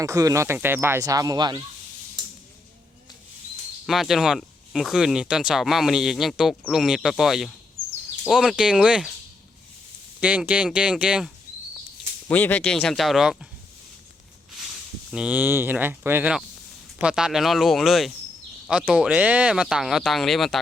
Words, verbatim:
กลางคืนเนาะตั้งแต่บ่ายเช้าเมื่อวานมาจนหอดเมื่อคืนนี่ตอนเช้ามามื้อนี้อีกยังตกลงมีดปล่อยๆอยู่โอ้มันเก่งเว้ยเก่งเก่งเก่งเก่งบุ้ยไผเก่งชำเจ้าดอกนี่เห็นไหมเพื่อนพี่น้องพอตัดแล้วเนาะโล่งเลยเอาโต๊ะเด้มาตั้งเอาตังเด้มาตั้ง